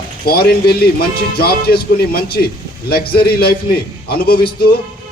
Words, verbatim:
foreign వెళ్ళి మంచి job చేసుకుని మంచి లగ్జరీ లైఫ్ని అనుభవిస్తూ